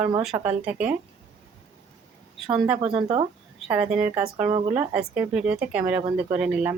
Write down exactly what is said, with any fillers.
কর্ম সকাল থেকে সন্ধ্যা পর্যন্ত সারাদিনের কাজকর্মগুলো আজকের ভিডিওতে ক্যামেরাবন্দি করে নিলাম।